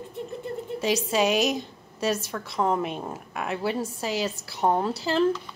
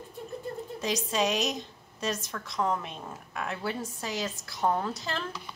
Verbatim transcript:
They say that it's for calming. I wouldn't say it's calmed him.